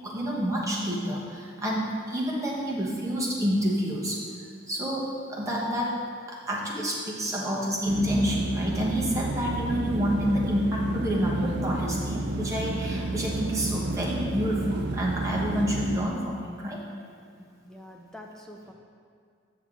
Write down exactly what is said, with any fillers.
you know, much later, and even then he refused interviews. So uh, that that actually speaks about his intention, right? And he said that you know he wanted the impact to be remembered, not his name, which I which I think is so very beautiful, and everyone should learn from it, right? Yeah, that's so fun.